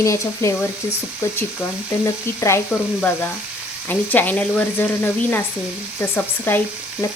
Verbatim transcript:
पुदिन्याच्या फ्लेवरचे सुक्कं chicken तर नक्की try करून बघा. आणि चॅनलवर जर नवीन असेल तर सबस्क्राईब नक्की